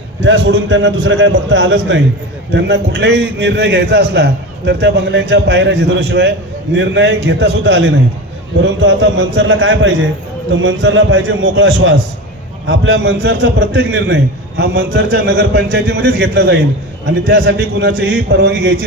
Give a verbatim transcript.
त्या सोडून त्यांना दुसरं काय बघता आलंच नाही. त्यांना कुठलाही निर्णय घ्यायचा असला तर त्या बंगल्यांच्या पायऱ्या झिजवल्याशिवाय निर्णय घेता सुद्धा आले नाहीत. परंतु आता मंचरला काय पाहिजे तर मंचरला पाहिजे मोकळा श्वास. आपल्या मंचरचा प्रत्येक निर्णय हा मंचरच्या नगरपंचायतीमध्येच घेतला जाईल आणि त्यासाठी कुणाचीही परवानगी घ्यायची